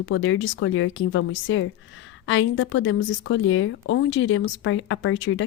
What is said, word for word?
o poder de escolher quem vamos ser, ainda podemos escolher onde iremos a partir daqui.